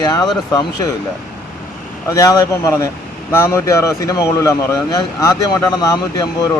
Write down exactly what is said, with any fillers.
യാതൊരു സംശയവുമില്ല. അത് ഞാനിപ്പം പറഞ്ഞു നാനൂറ്റി അറുപത് സിനിമ കൊള്ളില്ല എന്ന് പറഞ്ഞാൽ ഞാൻ ആദ്യമായിട്ടാണ് നാനൂറ്റി അമ്പത് രൂപ